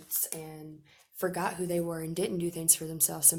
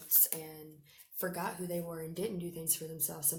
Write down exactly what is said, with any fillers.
and forgot who they were and didn't do things for themselves. So